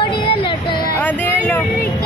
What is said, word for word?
അതെയല്ലോ.